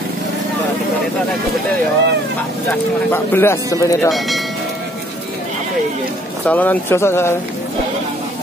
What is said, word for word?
Itu ada sebetulnya ya empat belas sampai itu. Apa ini? Salonan jasa.